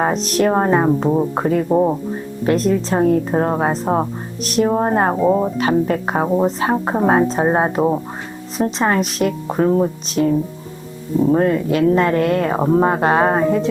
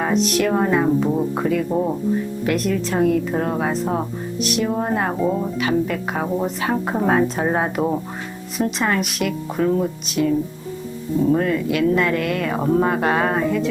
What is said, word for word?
시원한 무 그리고 매실청이 들어가서 시원하고 담백하고 상큼한 전라도 순창식 굴무침을 옛날에 엄마가 해주